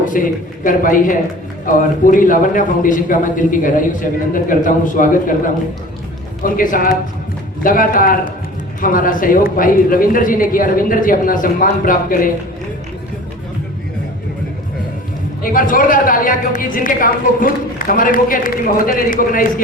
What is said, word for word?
से कर पाई है और पूरी लावण्या फाउंडेशन का मैं दिल की गहराइयों से अभिनंदन करता हूँ, स्वागत करता हूँ। उनके साथ लगातार हमारा सहयोग भाई रविंद्र जी ने किया। रविंद्र जी अपना सम्मान प्राप्त करें। एक बार जोरदार तालियां, क्योंकि जिनके काम को खुद हमारे मुख्य अतिथि महोदय ने रिकॉग्नाइज किया।